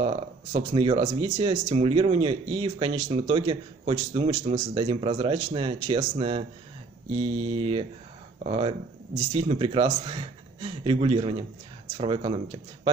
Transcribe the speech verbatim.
собственно, ее развития, стимулирования, и в конечном итоге хочется думать, что мы создадим прозрачное, честное и действительно прекрасное регулирование цифровой экономики.